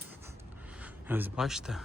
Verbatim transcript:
Ось бачите,